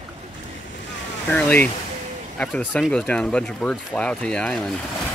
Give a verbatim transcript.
Apparently, after the sun goes down, a bunch of birds fly out to the island.